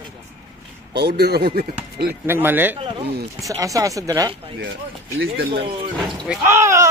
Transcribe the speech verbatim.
Powder Nagmali? Mm. Asa asa dala? Yeah. Release dala. Wait. Ah!